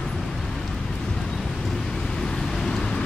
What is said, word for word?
(no speech)